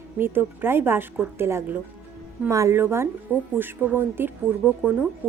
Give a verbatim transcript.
মৃতপ্রায় বাস করতে লাগলো। মাল্যবান ও পুষ্পবন্তীর পূর্ব কোনো